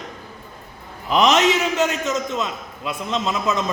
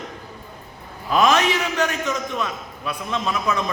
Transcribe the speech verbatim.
ஆயிரம் பேரை துரத்துவான். வசனம் மனப்பாடம்